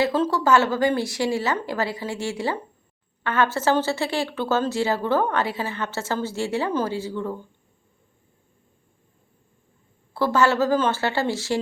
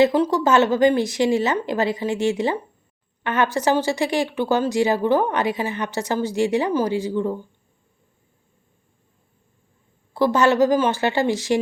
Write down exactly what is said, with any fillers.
দেখুন খুব ভালোভাবে মিশিয়ে নিলাম। এবার এখানে দিয়ে দিলাম হাফ চা চামচের থেকে একটু কম জিরা গুঁড়ো, আর এখানে হাফ চা চামচ দিয়ে দিলাম মরিচ গুঁড়ো। খুব ভালোভাবে মশলাটা মিশিয়ে